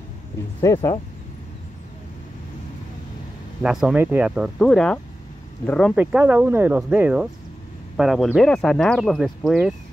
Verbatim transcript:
princesa, la somete a tortura, le rompe cada uno de los dedos para volver a sanarlos después